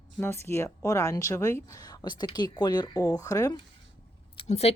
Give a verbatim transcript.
У нас є оранжевий, ось такий колір охри. Цей